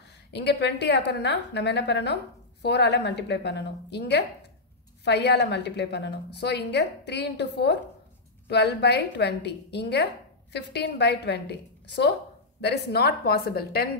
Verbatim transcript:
இங்கே டுவெண்ட்டி ஆக்கணும்னா நம்ம என்ன பண்ணணும், ஃபோரால் மல்டிப்ளை பண்ணணும். இங்கே ஃபைவால் மல்டிப்ளை பண்ணணும். ஸோ இங்கே three into four twelve by twenty, இங்கே fifteen by twenty. So that is not possible. Ten